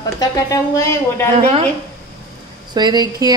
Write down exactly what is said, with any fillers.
पत्ता कटा हुआ है वो डाल देंगे। सो ये देखिए